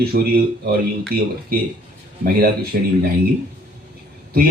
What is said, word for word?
किशोरी और युवती के महिला की श्रेणी में जाएंगी।